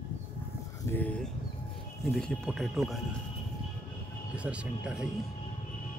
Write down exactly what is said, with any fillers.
ये ये देखिए पोटैटो का जो है ये सर सेंटर है ये।